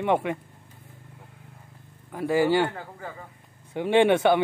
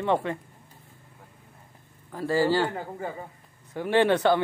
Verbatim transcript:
mọc này. Ăn đề nhá. Sớm lên là không được đâu. Sớm lên là sợ